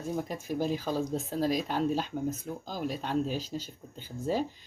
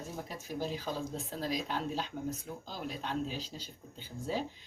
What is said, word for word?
دي ما كانت في بالي خالص، بس انا لقيت عندي لحمه مسلوقه ولقيت عندي عيش ناشف كنت خبزاه